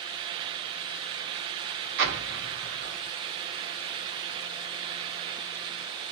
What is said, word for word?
(no speech)